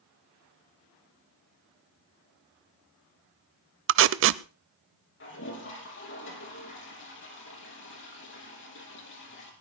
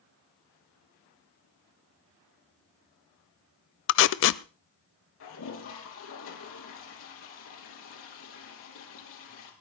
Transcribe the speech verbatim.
(no speech)